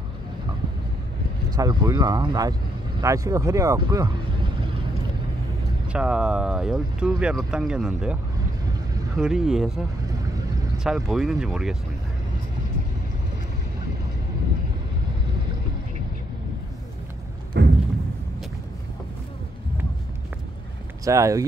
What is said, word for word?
잘 보일라? 날, 날씨가 흐려갖고요. 자, 열두 배로 당겼는데요. 흐리해서 잘 보이는지 모르겠습니다. 자, 여기